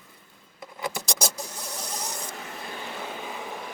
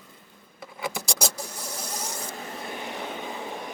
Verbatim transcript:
(no speech)